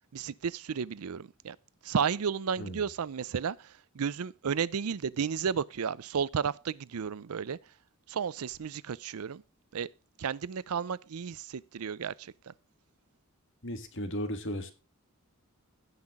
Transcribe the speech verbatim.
Bisiklet sürebiliyorum. Yani sahil yolundan Hmm. gidiyorsam mesela gözüm öne değil de denize bakıyor abi. Sol tarafta gidiyorum böyle. Son ses müzik açıyorum ve kendimle kalmak iyi hissettiriyor gerçekten. Mis gibi doğru söylüyorsun.